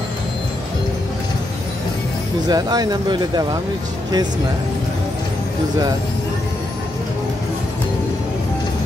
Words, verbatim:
Güzel. Aynen böyle devam. Hiç kesme. Güzel.